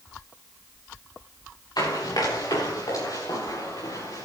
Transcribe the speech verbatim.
(no speech)